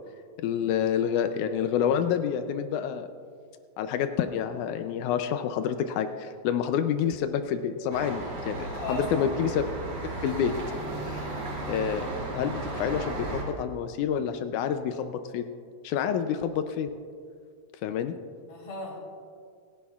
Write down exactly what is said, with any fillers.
ال الغ يعني الغليوان ده بيعتمد بقى على حاجات تانية، ه يعني هاشرح لحضرتِك حاجة، لمّا حضرتِك بتجيبي السباك في البيت سامعاني؟ يعني حضرتِك لمّا بتجيبي سباك في البيت آآ، هل بتدفعي له عشان بيخبط على المواسير والّا عشان ب عارف بيخبط فين؟ عشان عارف بيخبط فين، فاهماني؟ أها.